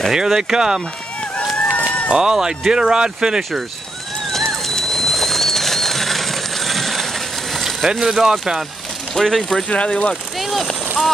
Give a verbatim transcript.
And here they come. All Iditarod finishers. Heading to the dog pound. What do you think, Bridget? How do they look? They look awesome.